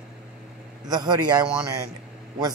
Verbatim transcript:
the hoodie I wanted was